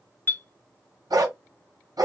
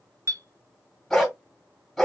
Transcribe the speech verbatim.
(no speech)